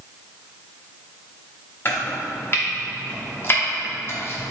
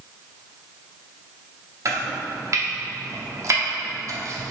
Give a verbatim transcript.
(no speech)